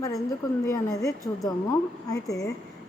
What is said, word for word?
మరి ఎందుకు ఉంది అనేది చూద్దాము. అయితే